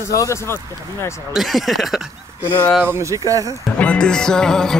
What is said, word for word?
Zijn hoofd is wat. Ja, gaat niet meer zeggen. Kunnen we wat muziek krijgen? Wat is er?